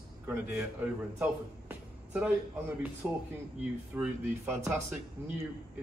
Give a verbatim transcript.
Grenadier over in Telford. Today I'm going to be talking you through the fantastic new